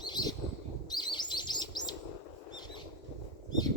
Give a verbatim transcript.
(no speech)